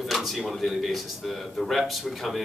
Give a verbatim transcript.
Within C one on a daily basis, the, the reps would come in.